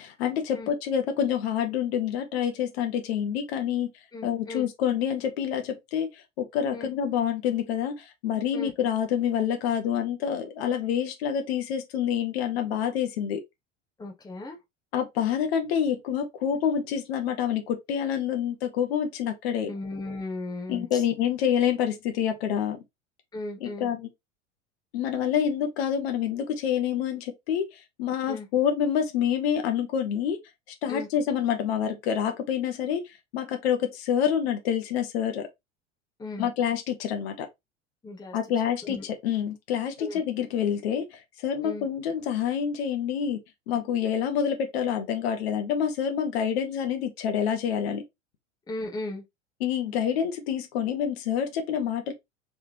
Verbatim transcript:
అంటే హ్మ్. చెప్పొచ్చు గదా! కొంచెం హార్డ్ ఉంటుందిరా ట్రై చేస్తా అంటే చేయండి. కానీ హ్మ్. ఆహ్, హ్మ్. చూసుకోండి అని చెప్పి ఇలా చెప్తే ఒక హ్మ్. రకంగా బావుంటుంది కదా! మరీ హ్మ్. మీకు రాదు, మీ వల్ల కాదు అంత అలా వేస్ట్‌లాగా తీసేస్తుంది ఏంటి అన్న బాధేసింది. ఓకే. ఆ బాధ కంటే ఎక్కువ కోపమొచ్చేసిందనమాట. ఆమెని కొట్టేయాలన్నంత కోపమొచ్చిందక్కడే. హ్మ్. ఇంక ఏం చేయలేని పరిస్థితి అక్కడ. హ్మ్. హ్మ్. ఇంకా మన వల్ల ఎందుకు కాదు, మనం ఎందుకు చేయలేము అని చెప్పి మా హ్మ్. ఫోర్ మెంబర్స్ మేమే అనుకోని హ్మ్. స్టార్ట్ చేసామనమాట మా వర్క్. రాకపోయినా సరే మాకక్కడ ఒక సార్ ఉన్నాడు తెలిసిన సార్. హ్మ్. మా క్లాస్ టీచర్ అనమాట. ఆ క్లాస్ టీచర్. క్లాస్ హ్మ్. టీచర్ హ్మ్. క్లాస్ హ్మ్. టీచర్ దగ్గరికి వెళ్తే, "సార్ మాకు హ్మ్. కొంచెం సహాయం చేయండి. మాకు ఎలా మొదలుపెట్టాలో అర్థం కావట్లేదు" అంటే మా సార్ మాకు గైడెన్స్ అనేది ఇచ్చాడు ఎలా చేయాలని. హ్మ్. హ్మ్. ఈ గైడెన్స్ తీసుకొని మేము సార్ చెప్పిన మాటలు